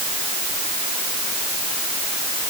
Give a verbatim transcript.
(no speech)